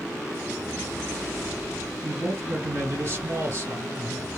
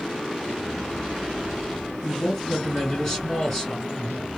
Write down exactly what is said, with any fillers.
We both recognize a small slot in here.